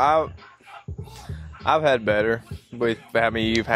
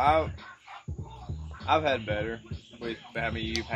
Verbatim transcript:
I've, I've had better with, I mean, you've had